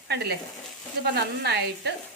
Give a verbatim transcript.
കണ്ടില്ലേ, ഇതിപ്പോൾ നന്നായിട്ട്